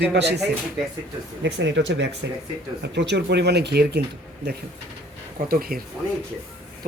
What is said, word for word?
দুই পাশে দেখছেন, এটা হচ্ছে ব্যাক সাইড। প্রচুর পরিমাণে ঘের, কিন্তু দেখেন কত ঘের, অনেক ঘের।